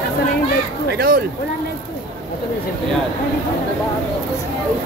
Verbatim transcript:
Nasa na yung light ko. Idol! Wala light ko. Ito na yung simple yan.